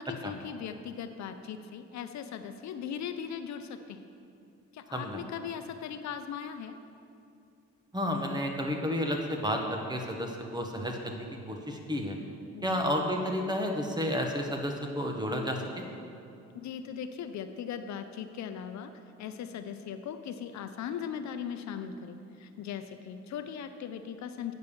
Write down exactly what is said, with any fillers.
कि अच्छा, सबकी व्यक्तिगत बातचीत से ऐसे सदस्य धीरे धीरे जुड़ सकते हैं। क्या समझा। आपने कभी ऐसा तरीका आजमाया है? हाँ, मैंने कभी-कभी अलग से बात करके सदस्य को सहज करने की कोशिश की है। क्या और कोई तरीका है जिससे ऐसे सदस्य को जोड़ा जा सके? जी तो देखिए, व्यक्तिगत बातचीत के अलावा ऐसे सदस्य को किसी आसान जिम्मेदारी में शामिल करें, जैसे कि छोटी एक्टिविटी का